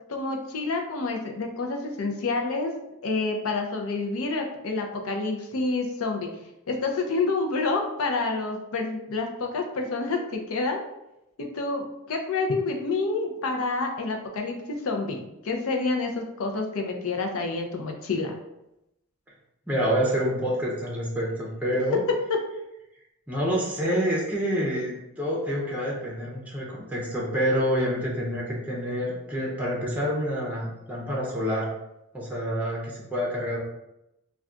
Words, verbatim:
tu mochila como es de cosas esenciales eh, para sobrevivir el apocalipsis zombie. Estás haciendo un blog para los, las pocas personas que quedan y tú, get ready with me para el apocalipsis zombie. ¿Qué serían esas cosas que metieras ahí en tu mochila? Mira, voy a hacer un podcast al respecto, pero no lo sé, es que todo te digo que va a depender mucho del contexto, pero obviamente tendría que tener, pri- para empezar, una lámpara solar, o sea, que se pueda cargar